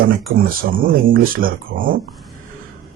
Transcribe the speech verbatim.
Communism இங்கிலீஷில் இருக்கும்.